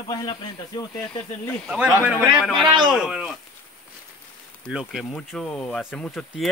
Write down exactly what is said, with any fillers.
Pues en la presentación ustedes estén listos. Bueno, bueno, bueno, bueno, bueno, bueno, bueno. Lo que mucho, hace mucho tiempo